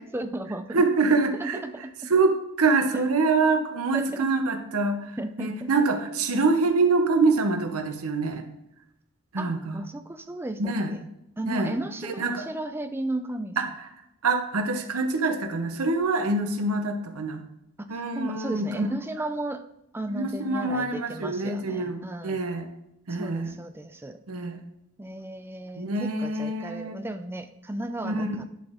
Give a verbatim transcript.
そう。そっか、それは思いつかなかった。え、なんか、白蛇の神様とかですよね。なあ、あんか、そこそうでしたっけ？ねあえ、の、江ノねえ。で、島のなんか、白蛇の神様。あ、あ、私勘違いしたかな。それは江ノ島だったかな。あ、うでもそうでーん、すね。江ノかも。島も、あの、江ノ銭島もありま洗いできますよすよね、ゼネの。ね。うえん。え、えそうです、そうです。え、ええ、え、そっか、じゃあ一回目。でねもね、神奈川だから。